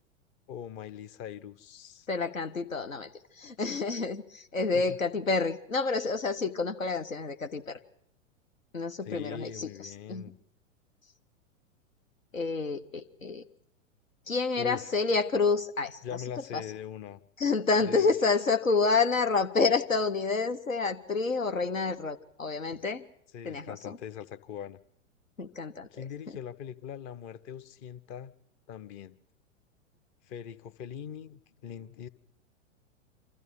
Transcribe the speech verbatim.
O Miley Cyrus. Te la canto y todo, no mentira. Es de Katy Perry. No, pero o sea, sí, conozco las canciones de Katy Perry. Uno de sus primeros Sí, muy éxitos. bien. Eh, eh, eh. ¿Quién era Uf, Celia Cruz? Ah, esa ya está me la súper sé fácil. de una. Cantante de De, salsa cubana, rapera estadounidense, actriz o reina del rock. Obviamente, sí, tenías razón. cantante de salsa cubana. ¿Quién Cantante. dirigió la película La muerte os sienta también? Federico Fellini, Clint Eastwood,